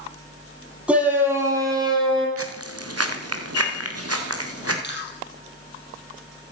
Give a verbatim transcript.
(no speech)